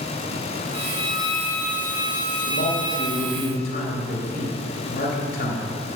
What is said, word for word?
Long to time fifteen, marking time.